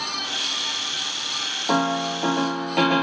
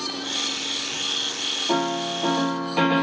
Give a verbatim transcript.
(no speech)